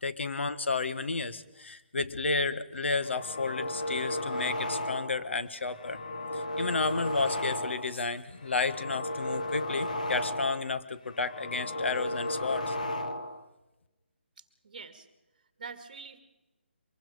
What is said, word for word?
taking months or even years, with layered layers of folded steels to make it stronger and sharper. Even armor was carefully designed, light enough to move quickly, yet strong enough to protect against arrows and swords. Yes, that's really